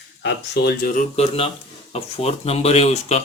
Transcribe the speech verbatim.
आप सॉल्व जरूर करना। अब फोर्थ नंबर है उसका